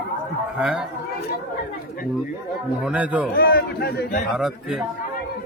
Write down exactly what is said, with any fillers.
है, उन्होंने जो भारत के